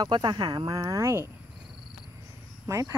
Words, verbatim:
เราก็จะหาไม้ไม้ไผ่